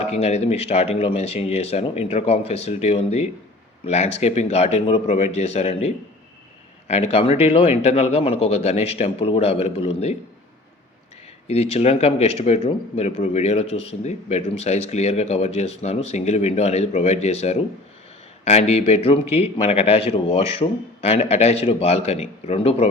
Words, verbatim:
Parking అనేది మీకు స్టార్టింగ్లో మెన్షన్ చేశాను. ఇంటర్కామ్ ఫెసిలిటీ ఉంది, ల్యాండ్స్కేపింగ్ గార్డెన్ కూడా ప్రొవైడ్ చేశారండి. అండ్ కమ్యూనిటీలో ఇంటర్నల్గా మనకు ఒక గణేష్ టెంపుల్ కూడా అవైలబుల్ ఉంది. ఇది చిల్డ్రన్ కమ్ గెస్ట్ బెడ్రూమ్. మీరు ఇప్పుడు వీడియోలో చూస్తుంది బెడ్రూమ్ సైజ్ క్లియర్గా కవర్ చేస్తున్నాను. సింగిల్ విండో అనేది ప్రొవైడ్ చేశారు. అండ్ ఈ బెడ్రూమ్కి మనకు attached washroom and attached balcony రెండు ప్రొవైడ్